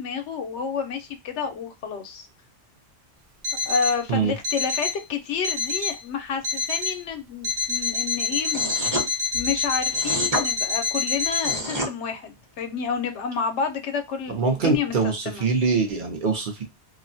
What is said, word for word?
دماغه وهو ماشي بكده وخلاص. آه مم. فالاختلافات الكتير دي محسساني ان ان ايه مش عارفين نبقى كلنا سيستم واحد، فاهمني؟ او نبقى مع بعض كده كل الدنيا ممكن متسيستمة. توصفي لي يعني اوصفي